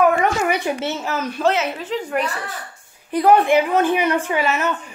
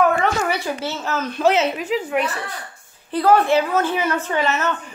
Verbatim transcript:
Oh, look at Richard being, um, oh yeah, Richard's racist. He calls everyone here in North Carolina